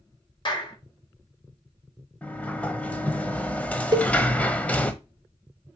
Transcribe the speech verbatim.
(no speech)